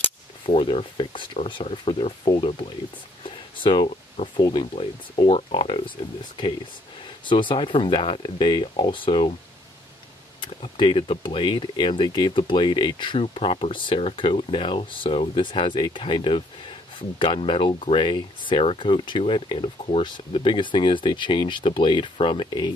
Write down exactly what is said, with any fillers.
for their fixed, or sorry, for their folder blades. So, or folding blades, or autos in this case. So aside from that, they also updated the blade, and they gave the blade a true proper Cerakote now. So this has a kind of gunmetal gray Cerakote to it, and of course the biggest thing is they changed the blade from a